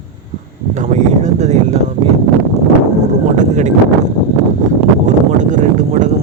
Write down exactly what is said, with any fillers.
நாம் இழந்தது எல்லாமே ஒரு மடங்கு கிடைக்கும். ஒரு மடங்கு ரெண்டு மடங்கு